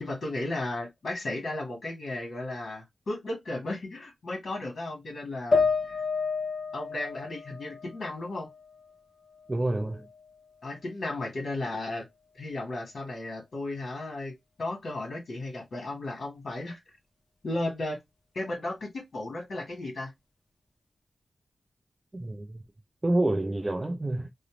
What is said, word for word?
Nhưng mà tôi nghĩ là bác sĩ đã là một cái nghề, gọi là, phước đức rồi mới mới có được á ông, cho nên là ông đang đã đi hình như là chín năm, đúng hông? Đúng rồi, đúng rồi. Đó, chín năm mà, cho nên là hy vọng là sau này là tôi hả, có cơ hội nói chuyện hay gặp lại ông là ông phải lên, ơ, cái bên đó cái chức vụ đó cái là cái gì ta? Ừm, chức vụ thì nhiều lắm.